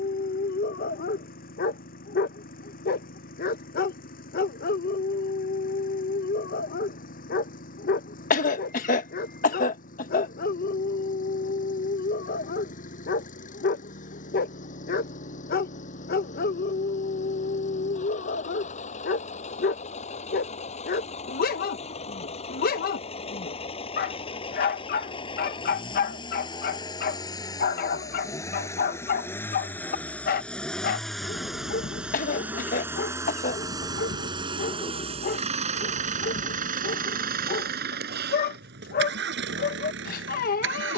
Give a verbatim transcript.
(no speech)